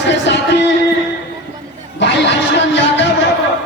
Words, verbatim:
साथी भाई लक्ष्मण यादव